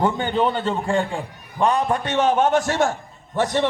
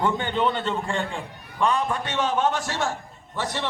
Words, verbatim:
घूमने जो न जब खैर कर वाह फती वाह वाह वसीम वसीम